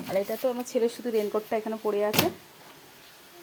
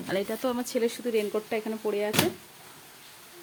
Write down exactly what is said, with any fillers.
আর এটা তো আমার ছেলের শুধু রেনকোটটা এখানে পড়ে আছে।